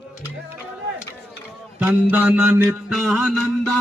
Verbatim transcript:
ತಂದನ Nithyananda